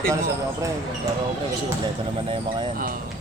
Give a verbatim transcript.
Paano sabi ko, pre, laro ko pre kasi kompleto naman na yung mga yan.